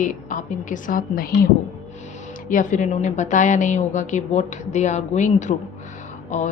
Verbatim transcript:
आप इनके साथ नहीं हो, या फिर इन्होंने बताया नहीं होगा कि what they are going through, और